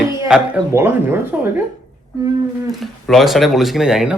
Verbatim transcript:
বলা হয়নি ওরা সবাইকে ব্লগের স্টার্টে বলেছি কিনা জানি না,